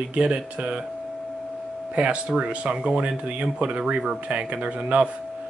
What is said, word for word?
get it to pass through. So I'm going into the input of the reverb tank, and there's enough